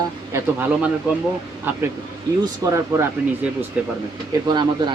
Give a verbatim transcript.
এত ভালো মানের কম্বো আপনি ইউজ করার পর আপনি নিজে বুঝতে পারবেন। এরপর আমাদের